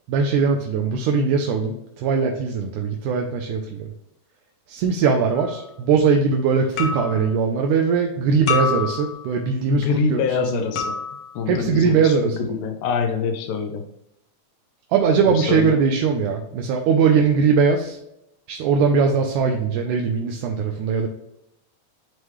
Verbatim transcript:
Ben şeyden hatırlıyorum. Bu soruyu niye sordum? Twilight'i izledim tabii ki. Twilight'ten şey hatırlıyorum. Simsiyahlar var. Boz ayı gibi böyle full kahverengi olanlar ve, ve gri beyaz arası. Böyle bildiğimiz gri beyaz arası. Hepsi gri beyaz arası. Aynen hepsi öyle. Abi acaba hepsi bu şeye göre değişiyor mu ya? Mesela o bölgenin gri beyaz, işte oradan biraz daha sağa gidince ne bileyim Hindistan tarafında ya da